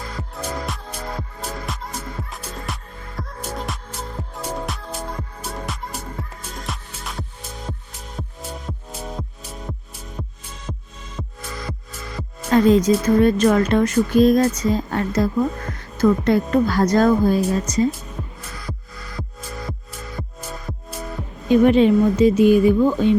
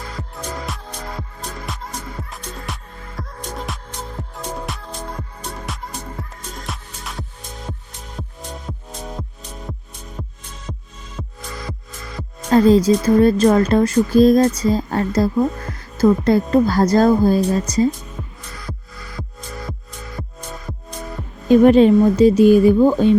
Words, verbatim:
আর এই যে থোড়ের জলটাও শুকিয়ে গেছে, আর দেখো থোড়টা একটু ভাজাও হয়ে গেছে। এবার এর মধ্যে দিয়ে দেব ওই